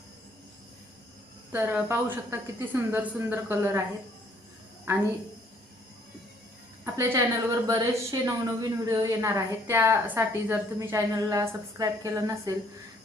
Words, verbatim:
तर पाहू शकता किती सुंदर सुंदर कलर आहेत आणि आपल्या चॅनलवर बरेचसे नवनवीन व्हिडिओ येणार आहेत। त्यासाठी जर तुम्ही चॅनलला सबस्क्राइब केलं नसेल